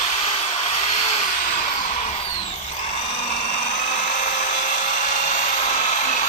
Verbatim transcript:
(no speech)